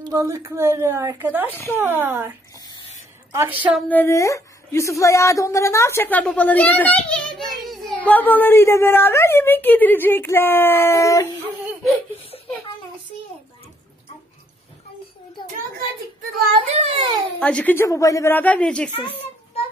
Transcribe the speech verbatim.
balıkları arkadaşlar. Akşamları Yusuf'la Yağda onlara ne yapacaklar babalarıyla beraber? Babalarıyla beraber yemek yedirecekler. Çok acıktılar değil mi? Acıkınca babayla beraber vereceksiniz.